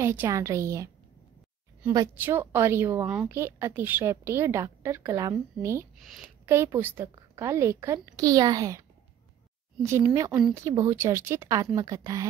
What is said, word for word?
पहचान रही है। बच्चों और युवाओं के अतिशय प्रिय डॉक्टर कलाम ने कई पुस्तक का लेखन किया है, जिनमें उनकी बहुचर्चित आत्मकथा है